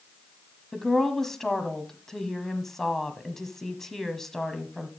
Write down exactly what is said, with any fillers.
The girl was startled to hear him sob and to see tears starting from